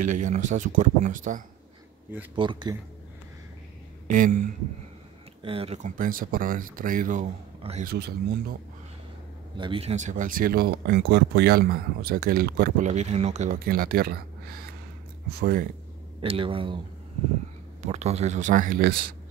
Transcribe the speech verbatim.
ya no está, su cuerpo no está, y es porque en eh, recompensa por haber traído a Jesús al mundo, la Virgen se va al cielo en cuerpo y alma, o sea que el cuerpo de la Virgen no quedó aquí en la tierra, fue elevado por todos esos ángeles